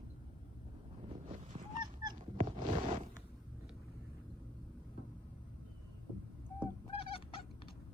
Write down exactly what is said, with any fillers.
(no speech)